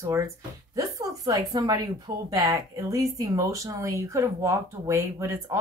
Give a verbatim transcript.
Swords. This looks like somebody who pulled back, at least emotionally. You could have walked away, but it's all